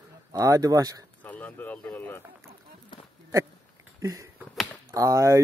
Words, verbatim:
Hadi baş. Sallandı kaldı vallahi. Ay.